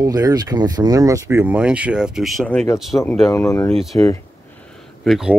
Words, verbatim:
Cold air is coming from there. Must be a mine shaft or something. They got something down underneath here. Big hole.